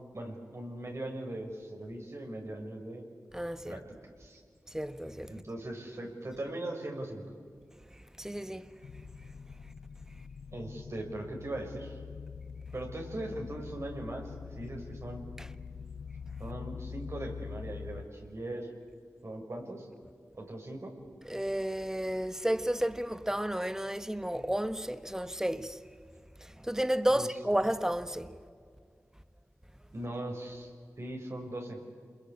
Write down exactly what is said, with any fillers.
bueno, un medio año de servicio y medio año de Ah, cierto, prácticas. cierto, cierto. Entonces se, se terminan siendo cinco. Sí, sí, sí. Este, pero ¿qué te iba a decir? Pero tú estudias entonces un año más, si dices que son, son cinco de primaria y de bachiller, ¿son cuántos? ¿Otros cinco? Eh, sexto, séptimo, octavo, noveno, décimo, once, son seis. ¿Tú tienes doce o Once. vas hasta once? No, sí, son doce.